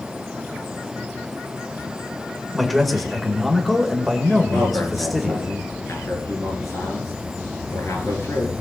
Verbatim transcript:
My dress is economical and by no means fastidious. After a few moments' silence, we're halfway through.